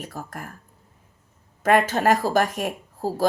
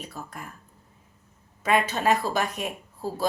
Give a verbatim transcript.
এককা। প্ৰাৰ্থনা সুবাসে সুগন্ধি